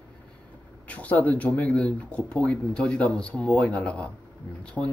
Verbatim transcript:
축사든 조명이든 고폭이든 저지다면 손모가지 날라가. 음, 손